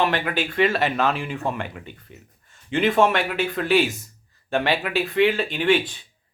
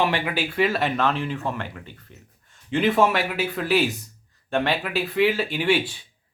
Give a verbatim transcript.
magnetic field and non-uniform magnetic field. Uniform magnetic field is the magnetic field in which